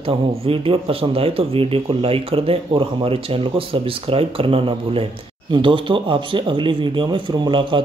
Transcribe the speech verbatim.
हूँ। वीडियो पसंद आए तो वीडियो को लाइक कर दें और हमारे चैनल को सब्सक्राइब करना ना भूलें। दोस्तों आपसे अगली वीडियो में फिर मुलाकात